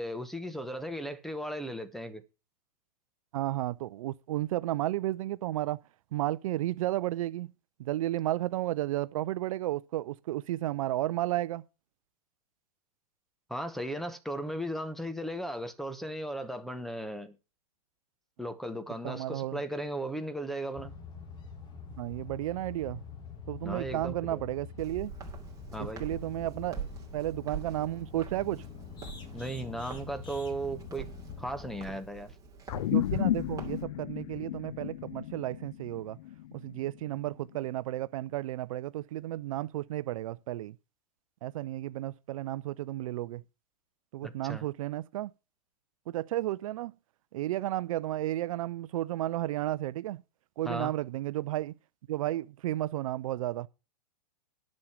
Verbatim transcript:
उसी की सोच रहा था कि इलेक्ट्रिक वाले ले लेते हैं एक। हाँ हाँ, तो उस उनसे अपना माल ही भेज देंगे तो हमारा माल की रीच ज़्यादा बढ़ जाएगी। जल्दी जल्दी माल खत्म होगा, ज़्यादा ज़्यादा प्रॉफिट बढ़ेगा, उसको उसको उसी से हमारा और माल आएगा। हाँ सही है ना, स्टोर में भी काम सही चलेगा। अगर स्टोर से नहीं हो रहा था अपन लोकल फिर तो दुकानदार को हमारा हो। सप्लाई करेंगे, वो भी निकल जाएगा अपना। हाँ, ये बढ़िया ना आइडिया। तो तुम्हें हाँ एक काम एकदम करना बढ़िया। पड़ेगा इसके लिए। हाँ भाई। इसके लिए तुम्हें अपना पहले दुकान का नाम वाम सोचा है कुछ? नहीं, नाम का तो कोई खास नहीं आया था यार। क्योंकि ना देखो, ये सब करने के लिए तुम्हें पहले कमर्शियल लाइसेंस चाहिए होगा। उसे जीएसटी नंबर खुद का लेना पड़ेगा, पैन कार्ड लेना पड़ेगा, तो इसके लिए तुम्हें नाम सोचना ही पड़ेगा उस पहले ही। ऐसा नहीं है कि बिना उस पहले नाम सोचे तुम ले लोगे। तो कुछ नाम अच्छा। सोच लेना इसका। कुछ अच्छा ही सोच लेना। एरिया का नाम क्या है तुम्हारा? एरिया का नाम सोचो, मान लो हरियाणा से है, ठीक है। कोई भी नाम हाँ रख देंगे जो भाई जो भाई फेमस हो, नाम बहुत ज़्यादा।